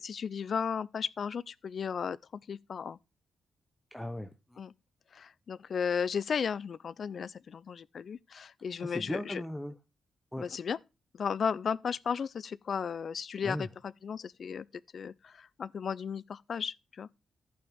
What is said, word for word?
Si tu lis vingt pages par jour, tu peux lire, heu, trente livres par an. Ah ouais. Mmh. Donc heu, j'essaye, hein, je me cantonne, mais là, ça fait longtemps que j'ai pas lu et je Ah, me c'est je bien je comme, heu ouais. bah, c'est bien. vingt vingt vingt pages par jour, ça te fait quoi, heu, si tu lis Ah rap ouais. rapidement, ça te fait, heu, peut-être, heu, un peu moins d'une minute par page, tu vois?